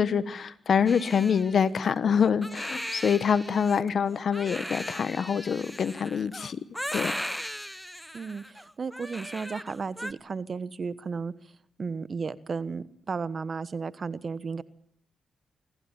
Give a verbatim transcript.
就是反正是全民在看，所以他们他们晚上他们也在看，然后我就跟他们一起，对。嗯，那估计你现在在海外自己看的电视剧，可能，嗯，也跟爸爸妈妈现在看的电视剧应该